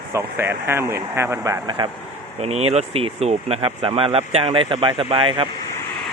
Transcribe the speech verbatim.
สองแสนห้าหมื่นห้าพัน บาทนะครับตัวนี้รถสี่สูบนะครับสามารถรับจ้างได้สบายๆครับ